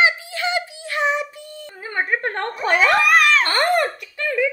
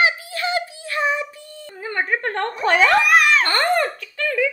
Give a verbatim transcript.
Happy happy happy. हमने मटर पुलाव खाया। हाँ चिकन भी